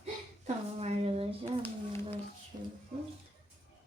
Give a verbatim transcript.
Tamam arkadaşlar. Bunu da açıyoruz.